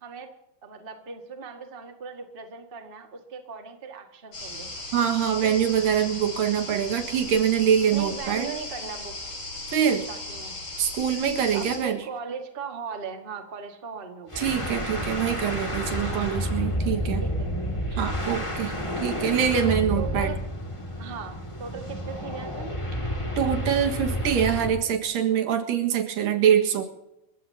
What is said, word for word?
हमें मतलब principal ma'am के सामने पूरा रिप्रेजेंट करना है, उसके अकॉर्डिंग फिर एक्शन होंगे। हाँ हाँ, वेन्यू वगैरह भी बुक करना पड़ेगा। ठीक है, मैंने ले लिया नहीं, नोट पैड। वेन्यू नहीं करना बुक। फिर स्कूल में करे क्या फिर? कॉलेज का हॉल है, हाँ कॉलेज का हॉल में। ठीक है ठीक है, वही कर लेते चलो, कॉलेज में। ठीक है हाँ ओके, ठीक है ले लिया मैंने नोट पैड। हाँ टोटल कितने सीनियर्स हैं? टोटल फिफ्टी है हर एक सेक्शन में, और तीन सेक्शन है, डेढ़ सौ।